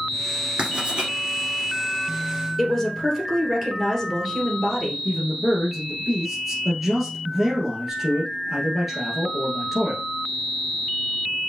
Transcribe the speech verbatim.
It was a perfectly recognizable human body. Even the birds and the beasts adjust their lives to it, either by travel or by toil.